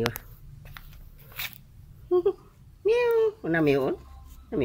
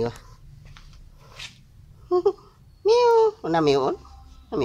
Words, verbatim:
Meow, nó nằm miệng.